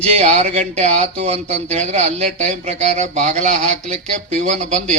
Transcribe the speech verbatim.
ಸಂಜೆ ಆರು ಗಂಟೆ ಆತು ಅಂತಂತ ಹೇಳಿದ್ರೆ ಅಲ್ಲೇ ಟೈಮ್ ಪ್ರಕಾರ ಬಾಗಲ ಹಾಕ್ಲಿಕ್ಕೆ ಪಿವನ್ ಬಂದು